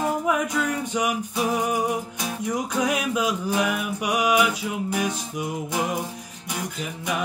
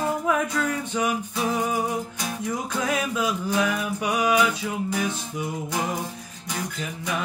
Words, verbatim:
Where dreams unfurl, you'll claim the land, but you'll miss the world. You cannot